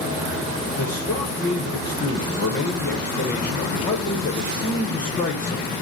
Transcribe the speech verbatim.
To stop music students or any next day, companies have a team to strike them.